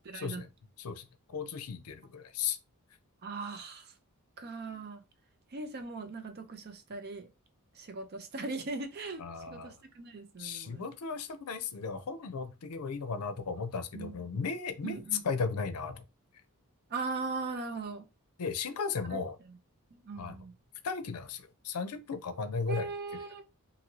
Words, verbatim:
ぐらいだ。そうですね。そうですね。交通費出るぐらいです。ああ、そっか。えーじゃあもうなんか読書したり、仕事したり仕事しああ、たくないですよね、でも仕ね。事はしたくないですね。だから本持っていけばいいのかなとか思ったんですけど、うん。もう目、うんうん。目使いたくないなと。ああ、なるほど。で、新幹線も、それって。うんうあの、ん。二駅なんですよ。さんじゅっぷんかかんないぐえらいの距離だ。